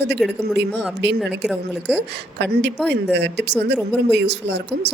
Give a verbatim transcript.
அதுக்கு எடுக்க முடியுமா அப்படின்னு நினைக்கிறவங்களுக்கு கண்டிப்பாக இந்த டிப்ஸ் வந்து ரொம்ப ரொம்ப யூஸ்ஃபுல்லாக இருக்கும்.